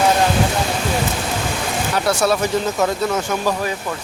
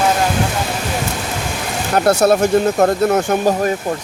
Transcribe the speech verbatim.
আটা সালাফের জন্য করার জন্য অসম্ভব হয়ে পড়ছে।